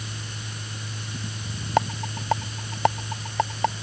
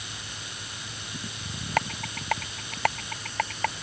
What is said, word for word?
(no speech)